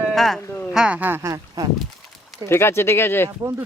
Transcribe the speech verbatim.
হ্যাঁ হ্যাঁ হ্যাঁ হ্যাঁ হ্যাঁ ঠিক আছে ঠিক আছে বন্ধু